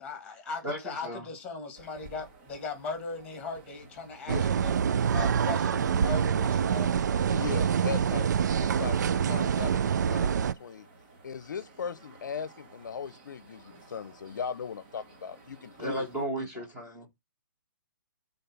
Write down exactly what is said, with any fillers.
I, I, I, could, I could discern when somebody got they got murder in their heart, they trying to act on it. Is this person asking, and the Holy Spirit gives you discernment, so y'all know what I'm talking about. You can. Yeah, like, don't waste your time.